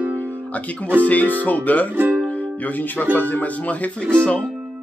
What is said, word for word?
Aqui com vocês, Roldan, e hoje a gente vai fazer mais uma reflexão